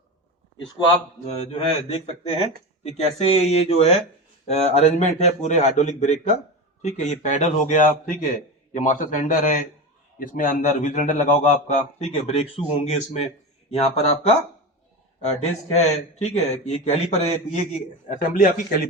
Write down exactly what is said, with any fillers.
इसको आप जो है देख सकते हैं कि कैसे ये जो है अरेंजमेंट है पूरे हाइड्रोलिक ब्रेक का। ठीक है, ये पैडल हो गया, ठीक है, ये मास्टर सिलेंडर है, इसमें अंदर व्हील सिलेंडर लगा होगा आपका, ठीक है, ब्रेक शू होंगे इसमें, यहाँ पर आपका डिस्क है, ठीक है, ये कैलिपर है, ये असेंबली आपकी कैलिपर